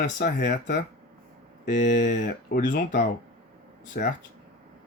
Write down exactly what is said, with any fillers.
essa reta é, horizontal, certo?